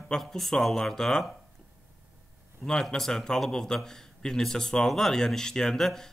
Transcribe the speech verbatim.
bax bu suallarda buna aid məsələn Talıbovda bir neçə sual var. Yəni işləyəndə